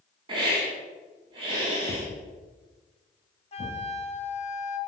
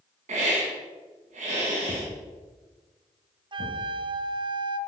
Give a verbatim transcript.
(no speech)